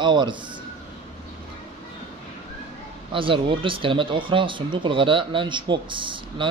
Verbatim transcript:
hours. Other words كلمات أخرى. صندوق الغداء lunch box.